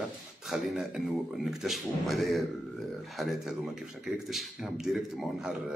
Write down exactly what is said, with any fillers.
تخلينا انه نكتشفوا هذايا الحالات هذوما كيفاش كنكتشف فيهم ديريكتومون نهار